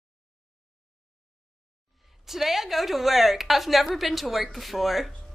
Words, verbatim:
Today I go to work. I've never been to work before.